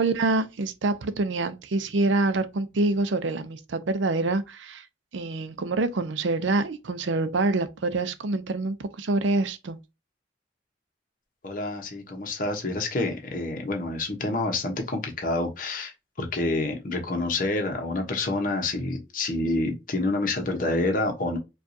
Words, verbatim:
Hola, esta oportunidad quisiera hablar contigo sobre la amistad verdadera, eh, cómo reconocerla y conservarla. ¿Podrías comentarme un poco sobre esto? Hola, sí, ¿cómo estás? Vieras que, eh, bueno, es un tema bastante complicado porque reconocer a una persona si, si tiene una amistad verdadera o no